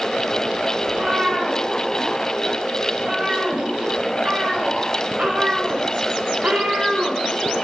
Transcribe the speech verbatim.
(no speech)